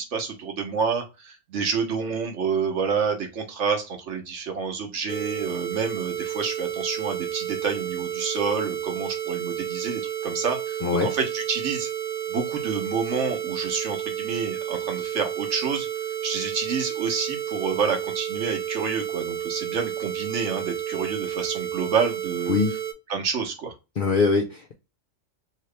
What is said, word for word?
se passe autour de moi, des jeux d'ombre, heu, voilà, des contrastes entre les différents objets, heu, même, heu, des fois je fais attention à des petits détails au niveau du sol, heu, comment je pourrais le modéliser, des trucs comme ça. Donc en Ouais. fait, j'utilise beaucoup de moments où je suis entre guillemets «en train de faire autre chose», je les utilise aussi pour, heu, voilà, continuer à être curieux, quoi. Donc heu, c'est bien de combiner, hein, d'être curieux de façon globale de Oui. plein de choses, quoi. Oui, oui.